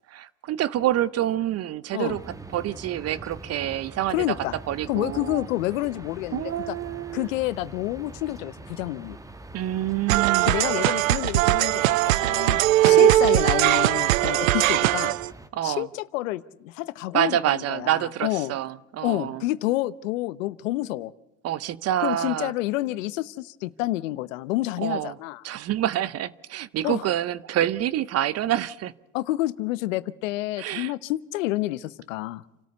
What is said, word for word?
근데 그거를 좀 제대로 어. 가- 버리지 왜 그렇게 이상한 데다 갖다 그러니까. 그 왜, 그, 그, 그 왜 그런지 모르겠는데. 그러니까 어. 그게 나 너무 충격적이었어, 그 장면이. 음, 내가 예전에 그런 얘기 들은 적이 실사에 나오는 그 글씨가 어, 실제 거를 살짝 맞아, 가공해서 맞아. 거야. 나도 들었어. 어, 어, 그게 더, 더, 더, 더 무서워. 어, 진짜. 그럼 진짜로 이런 일이 있었을 수도 있다는 얘기인 거잖아. 너무 잔인하잖아. 어, 정말. 미국은 어. 별일이 다 일어나는. 아, 그거, 그래서 내가 그때 정말 진짜 이런 일이 있었을까.